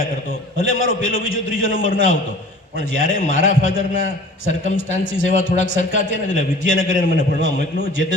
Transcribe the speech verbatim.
કરતો, ભલે મારો પેલો બીજો ત્રીજો નંબર ના આવતો, પણ જ્યારે મારા ફાધરના સર્કમસ્ટાન્સીસ એવા થોડાક સરખા થયા ને એટલે વિદ્યાનગર મને ભણવા મોકલો. જે